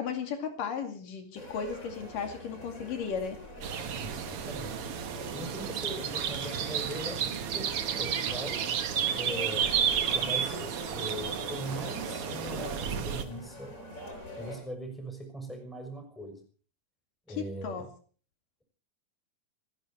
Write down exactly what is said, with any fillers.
como a gente é capaz de, de coisas que a gente acha que não conseguiria, né? Você vai ver que você consegue mais uma coisa. Que é... top!